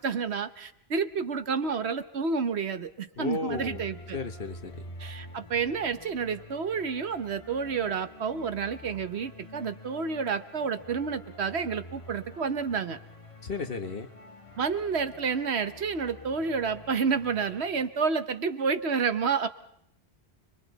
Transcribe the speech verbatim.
குடுத்தாங்கன்னா, திருப்பி குடுக்காம அவரால தூங்க முடியாது. ஓ! அந்த மாதிரி டைப்பு. சரி, சரி, சரி. அப்ப என்ன ஆயிடுச்சு, என்னுடைய தோழியும், அந்த தோழியோட அப்பாவும் ஒரு நாளைக்கு எங்க வீட்டுக்கு, அந்த தோழியோட அக்காவோட திருமணத்துக்காக எங்கள கூப்பிடுறதுக்கு வந்திருந்தாங்க. சரி, சரி. வந்த இடத்துல என்ன ஆயிடுச்சு, என்னோட தோழியோட அப்பா என்ன பண்ணாருன்னா, என் தோள்ல தட்டி "போயிட்டு வரேன்மா"